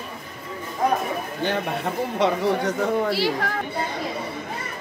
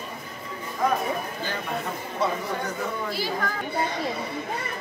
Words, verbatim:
Ya, aku baru aja tuh.